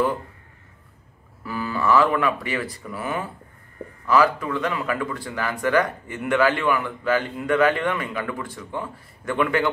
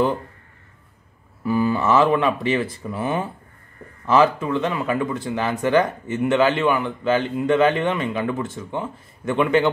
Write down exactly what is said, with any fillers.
R one அப்படியே வச்சுக்கணும். R டூவில் தான் நம்ம கண்டுபிடிச்சிருந்த ஆன்சரை இந்த வேல்யூ ஆனது வேல்யூ இந்த வேல்யூ தான் நம்ம இங்கே கண்டுபிடிச்சிருக்கோம். இதை கொண்டு போய்